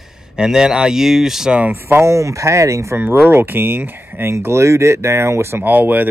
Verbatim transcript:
And then I used some foam padding from Rural King and glued it down with some all-weather